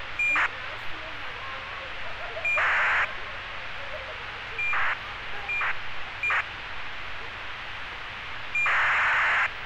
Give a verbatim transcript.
(no speech)